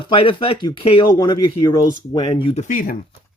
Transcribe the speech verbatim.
Fight effect, you K O one of your heroes when you defeat him.